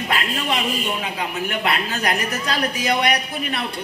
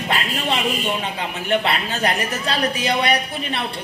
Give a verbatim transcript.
भांडणं वाढून घेऊ नका म्हणलं. भांडणं झाले तर चालत, या वयात कोणी नाव ठेवतं?